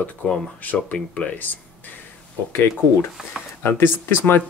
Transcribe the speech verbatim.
dot com shopping place. Okay, good. And this this might